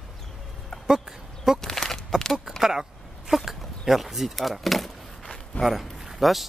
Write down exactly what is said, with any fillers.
بك بك بك قرعة بك. يلا زيد. ارى ارى باش